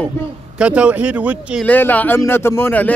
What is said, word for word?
كتوحيد وجي ليلة أمنة منى